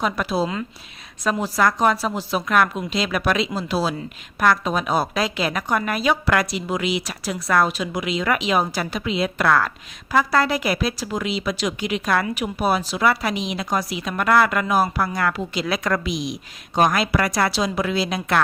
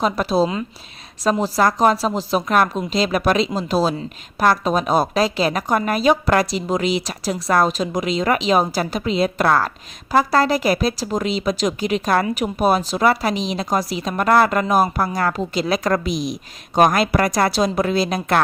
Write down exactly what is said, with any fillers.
ครปฐมสมุทรสาครสมุทรสงครามกรุงเทพและปริมณฑลภาคตะวันออกได้แก่นครนายกปราจีนบุรีฉะเชิงเทราชลบุรีระยองจันทบุรีและตราดภาคใต้ได้แก่เพชรบุรีประจวบคีรีขันธ์ชุมพรสุราษฎร์ธานีนครศรีธรรมราชระนองพังงาภูเก็ตและกระบี่ขอให้ประชาชนบริเวณดังกล่าว